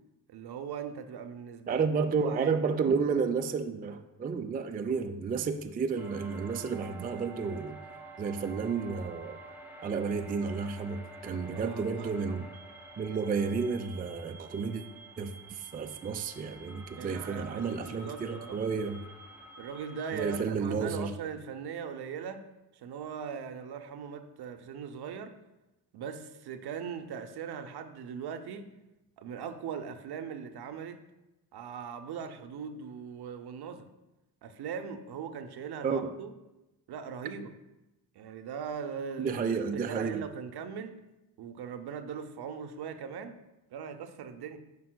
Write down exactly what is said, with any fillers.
اللي هو انت تبقى بالنسبة عارف لك برضو قدوة عارف عادي. برضو مين من الناس اللي لا جميل، الناس الكتير اللي الناس اللي بحبها برضو، زي الفنان آه، علاء ولي الدين الله يرحمه، كان بجد برضو من من مغيرين ال- الكوميديا في في مصر يعني. يمكن زي فيلم ال- عمل أفلام كتيرة قوية، الراجل ده زي فيلم يعني أعماله الناظر. أصلا الفنية قليلة، عشان هو يعني الله يرحمه مات في سن صغير، بس كان تأثيرها لحد دلوقتي من أقوى الأفلام اللي اتعملت. عبود على الحدود و- والناظر، أفلام هو كان شايلها اه لوحده، لا رهيبة. يعني ده دي حقيقة دي يتقال عليه حقيقة. لو كان كمل، وكان ربنا اداله في عمره شوية كمان، كان هيكسر الدنيا.